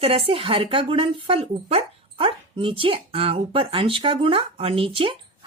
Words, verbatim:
तरह से हर का गुणनफल ऊपर और नीचे ऊपर अंश का गुणा और नीचे